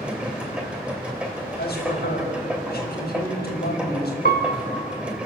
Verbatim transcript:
As for her, she continued to murmur as well.